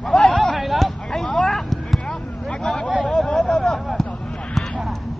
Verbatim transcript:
係啦，係我啦。